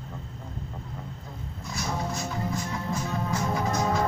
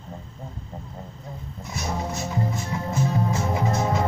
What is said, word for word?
(no speech)